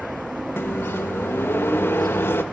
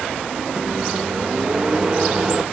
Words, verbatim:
(no speech)